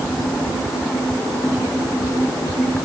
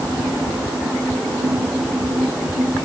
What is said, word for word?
(no speech)